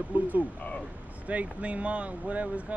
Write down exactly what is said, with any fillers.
Bluetooth. Oh. State Flea Mont, whatever it's called.